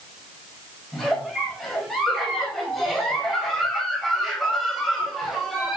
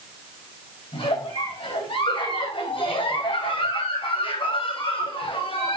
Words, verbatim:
(no speech)